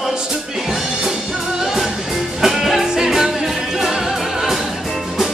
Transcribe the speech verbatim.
To be